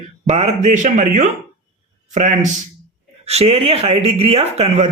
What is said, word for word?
భారతదేశం మరియు France. Share A high degree of convergence.